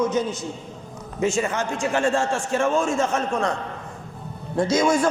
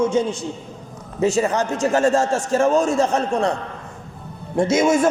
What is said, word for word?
وجنشي بشر خافي چې کله دا تذکره ووري د خلکو نه نو دی وایي